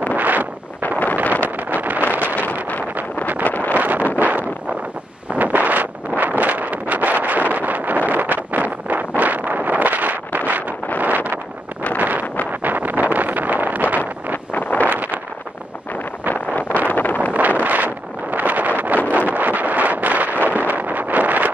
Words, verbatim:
(no speech)